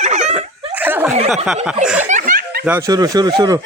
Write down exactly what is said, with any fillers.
যাও শুরু শুরু শুরু